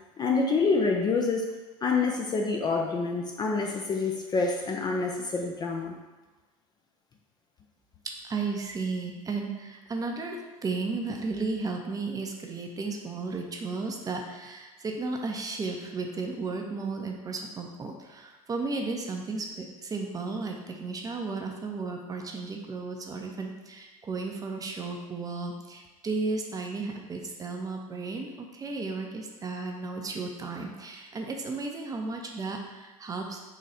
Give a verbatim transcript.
And it really reduces unnecessary arguments, unnecessary stress, and unnecessary drama. I see. And another thing that really helped me is creating small rituals that signal a shift between work mode and personal mode. For me, it is something sp- simple like taking a shower after work or changing clothes or even going for a short walk. These tiny habits tell my brain, okay, work is done, now it's your time. And it's amazing how much that helps